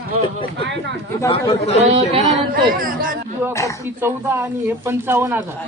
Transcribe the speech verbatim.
त्यानंतर चौदा आणि हे पंचावन्न हजार